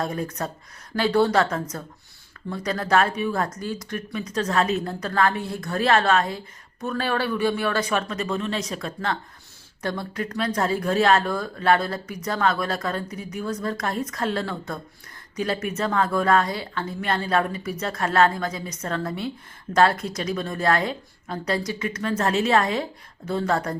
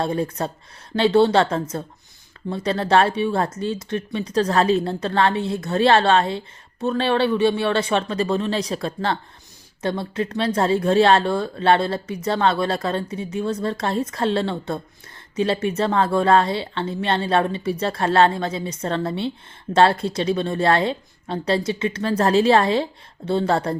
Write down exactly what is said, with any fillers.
लागले एक साथ, नाही दोन दातांचं. मग त्यांना डाळ पिऊ घातली, ट्रीटमेंट तिथं झाली. नंतर ना आम्ही हे घरी आलो आहे. पूर्ण एवढा व्हिडिओ मी एवढ्या शॉर्टमध्ये बनवू नाही शकत ना. तर मग ट्रीटमेंट झाली, घरी आलो. लाडूला पिझ्झा मागवला कारण तिने दिवसभर काहीच खाल्लं नव्हतं. तिला पिझ्झा मागवला आहे आणि मी आणि लाडूने पिझ्झा खाल्ला आणि माझ्या मिस्टरांना मी डाळ खिचडी बनवली आहे आणि त्यांची ट्रीटमेंट झालेली आहे दोन दातांची.